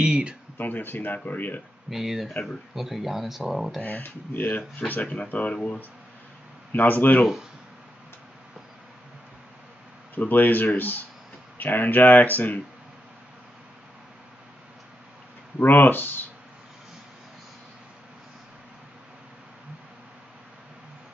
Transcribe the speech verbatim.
Embiid. Don't think I've seen that card yet. Me either. Ever. Look at Giannis a lot with the hair. Yeah, for a second I thought it was. Nas Little. For the Blazers. Jaren Jackson. Russ.